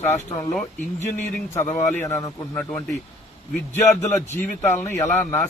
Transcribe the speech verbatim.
రాష్ట్రంలో ఇంజనీరింగ్ చదవాలి అని అనుకుంటున్నటువంటి విద్యార్థుల జీవితాలను ఎలా నాశనం